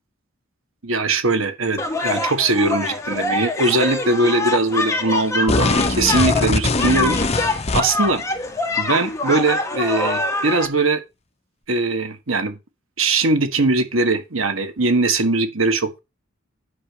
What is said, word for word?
Ya şöyle, evet, yani çok seviyorum müzik dinlemeyi. Özellikle böyle biraz böyle bunaldığım zaman kesinlikle müzik dinliyorum. Aslında ben böyle e, biraz böyle e, yani şimdiki müzikleri, yani yeni nesil müzikleri çok